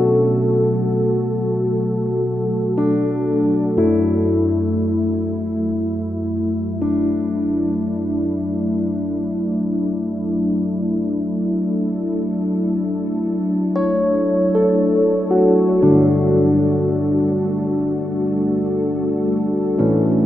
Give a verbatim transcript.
(no speech)